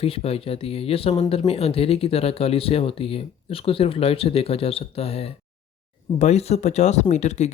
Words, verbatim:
Fish पाई जाती है। यह समंदर में अंधेरे की तरह काली स्याह होती है, इसको सिर्फ लाइट से देखा जा सकता है। बाईस सौ पचास मीटर की